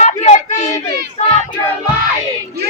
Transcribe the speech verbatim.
Stop your thieving! Stop your lying!